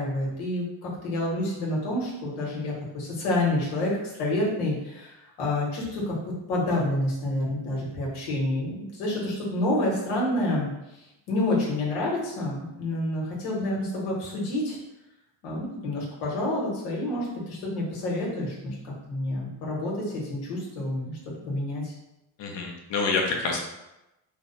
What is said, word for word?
И как-то я ловлю себя на том, что даже я такой социальный человек, экстравертный, а, чувствую какую-то подавленность, наверно, даже при общении. Ты знаешь, это что-то новое, странное, не очень мне нравится. Н хотела бы, наверно, с тобой обсудить, а, ну, немножко пожаловаться, и, может быть, ты что-то мне посоветуешь, может, как-то мне поработать с этим чувством, что-то поменять. Мгм. Ну, я прекрасно